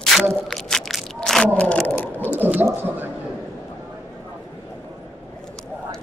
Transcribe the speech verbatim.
Oh, what the luck on that kid.